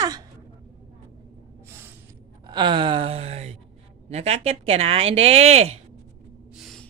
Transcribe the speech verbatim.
Ờ, nó cá kết kìa nè Andy.